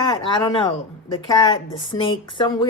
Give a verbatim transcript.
cat, I don't know, the cat, the snake, some weird